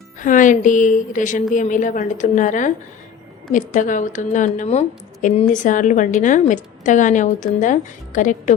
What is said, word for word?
Hi అండి, ration బియ్యం ఇలా వండుతున్నారా? మెత్తగా అవుతుందా అన్నము? ఎన్నిసార్లు వండినా మెత్తగానే అవుతుందా? కరెక్ట్